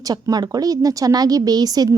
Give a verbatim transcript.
Check ಮಾಡ್ಕೊಳ್ಳಿ. ಇದನ್ನ ಚೆನ್ನಾಗಿ ಬೇಯಿಸಿದ